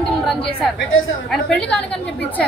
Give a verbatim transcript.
Run చేశారు. ఆయన పెళ్లి కానుకని చెప్పి ఇచ్చారు.